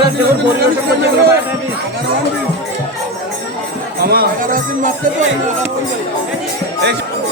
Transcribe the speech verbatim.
মামা